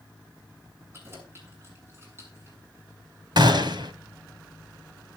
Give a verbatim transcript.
(no speech)